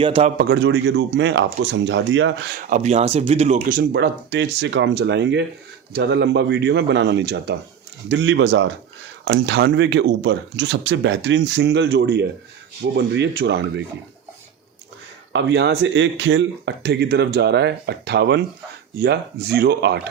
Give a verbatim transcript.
किया था पकड़जोड़ी के रूप में, आपको समझा दिया। अब यहाँ से विद लोकेशन बड़ा तेज से काम चलाएंगे, ज़्यादा लंबा वीडियो मैं बनाना नहीं चाहता। दिल्ली बाज़ार अंठानवे के ऊपर जो सबसे बेहतरीन सिंगल जोड़ी है वो बन रही है चौरानवे की। अब यहाँ से एक खेल अट्ठे की तरफ जा रहा है, अट्ठावन या ज़ीरो आठ।